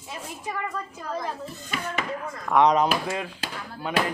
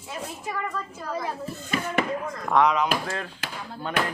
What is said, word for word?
আর আমাদের মানে